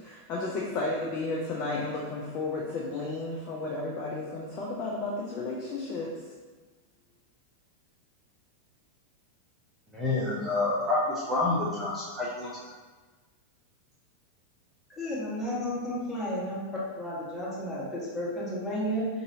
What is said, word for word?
I'm just excited to be here tonight and looking forward to glean from what everybody is going to talk about about these relationships. Man, uh, Prophetess Rhonda Johnson, how you doing today? Good, I'm not going to complain. I'm Prophetess Rhonda Johnson out of Pittsburgh, Pennsylvania.